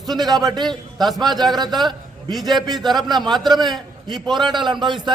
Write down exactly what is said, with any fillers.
వస్తుంది కాబట్టి తస్మా జాగ్రత్త. బీజేపీ తరఫున మాత్రమే ఈ పోరాటాలు అనుభవిస్తారు.